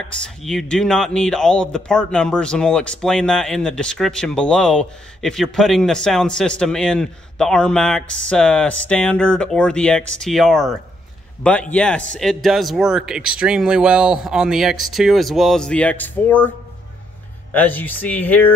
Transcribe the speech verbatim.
You do not need all of the part numbers, and we'll explain that in the description below. If you're putting the sound system in the R MAX uh, Standard or the X T R. But yes, it does work extremely well on the X two as well as the X four. As you see here,